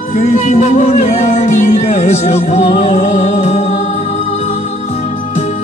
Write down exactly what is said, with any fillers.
给不了你的生活。